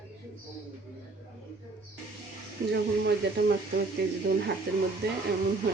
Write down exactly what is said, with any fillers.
যখন ময়দাটা মাখতে মাখতে যে তখন হাতের মধ্যে এমন হয়